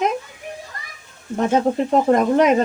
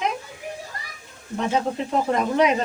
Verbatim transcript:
বাঁধাকপির পকোড়াগুলো এবার